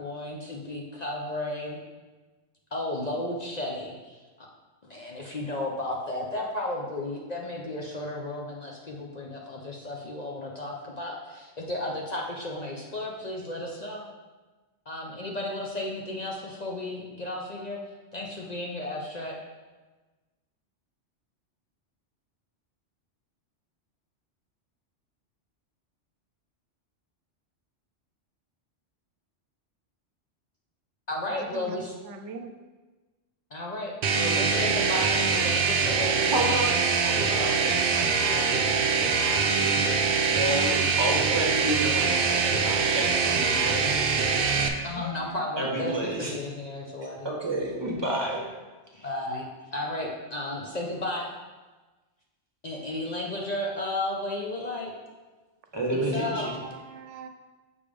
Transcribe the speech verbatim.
going to be covering, oh, load shedding. Oh, man, if you know about that, that probably, that may be a shorter room unless people bring up other stuff you all want to talk about. If there are other topics you want to explore, please let us know. Um, anybody want to say anything else before we get off of here? Thanks for being here, Abstract. All right, well, we, all right. Okay, bye. Bye. All right, um, say goodbye. In any language or uh, way you would like. Peace out.